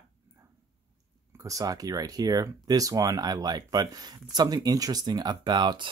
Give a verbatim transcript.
Kosaki right here. This one I like, but something interesting about